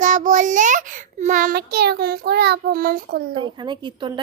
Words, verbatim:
বোকা বলে মামাকে এরকম করে অপমান করলো। এখানে কীর্তনটা